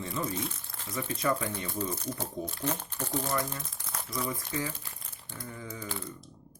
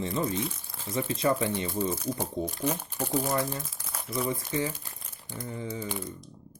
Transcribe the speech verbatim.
нові, запечатані в упаковку, пакування заводське.